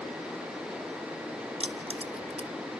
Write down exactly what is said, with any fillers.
(no speech)